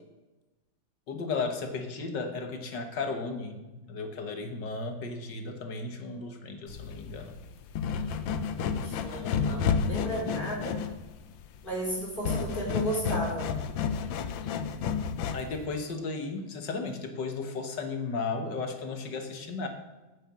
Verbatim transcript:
O do Galáxia Perdida era o que tinha a Carone, entendeu? Que ela era irmã perdida também de um dos Rangers, se eu não me engano. Não lembra nada, mas do Força do Tempo eu gostava. Aí depois disso daí, sinceramente, depois do Força Animal, eu acho que eu não cheguei a assistir nada.